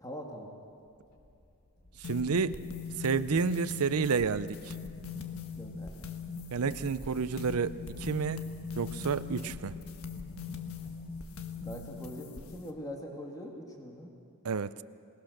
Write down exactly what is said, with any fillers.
Tamam tamam. Şimdi sevdiğin bir seriyle geldik. Galaksinin Koruyucuları iki mi yoksa üç mü? Galaksinin Koruyucuları iki mi yoksa Galaksinin Koruyucuları üç mü? Evet.